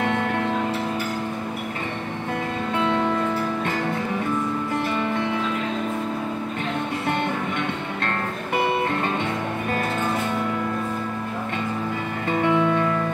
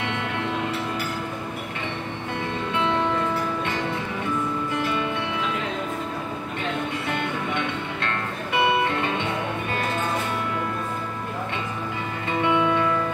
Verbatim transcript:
(no speech)